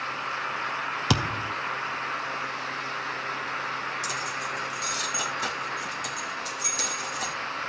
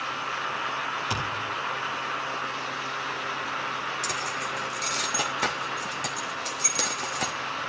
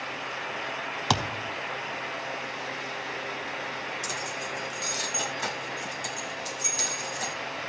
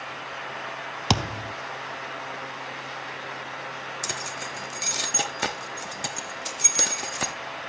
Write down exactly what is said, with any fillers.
(no speech)